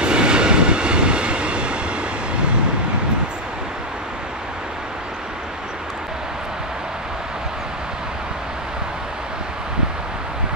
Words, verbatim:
(no speech)